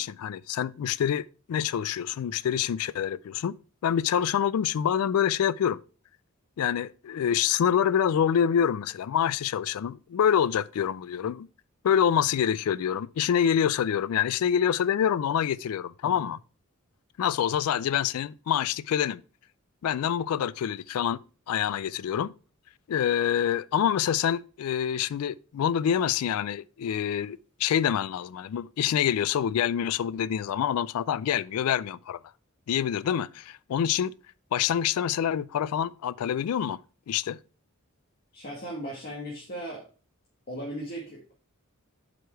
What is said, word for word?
için hani sen müşteri ne çalışıyorsun? Müşteri için bir şeyler yapıyorsun. Ben bir çalışan olduğum için bazen böyle şey yapıyorum. Yani e, sınırları biraz zorlayabiliyorum mesela. Maaşlı çalışanım. Böyle olacak diyorum bu diyorum. Böyle olması gerekiyor diyorum. İşine geliyorsa diyorum. Yani işine geliyorsa demiyorum da ona getiriyorum. Tamam mı? Nasıl olsa sadece ben senin maaşlı kölenim. Benden bu kadar kölelik falan ayağına getiriyorum. Ee, ama mesela sen e, şimdi bunu da diyemezsin yani hani, e, şey demen lazım hani bu işine geliyorsa bu gelmiyorsa bu dediğin zaman adam sana tamam gelmiyor vermiyorum paranı diyebilir değil mi? Onun için başlangıçta mesela bir para falan talep ediyor mu işte? Şahsen başlangıçta olabilecek